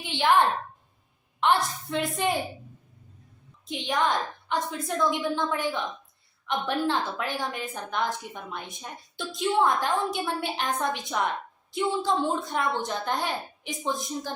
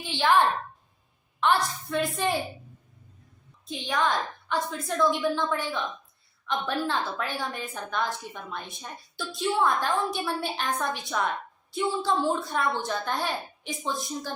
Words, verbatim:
कि यार आज फिर से कि यार आज फिर से डॉगी बनना पड़ेगा। अब बनना तो पड़ेगा, मेरे सरताज की फरमाइश है। तो क्यों आता है उनके मन में ऐसा विचार, क्यों उनका मूड खराब हो जाता है इस पोजीशन का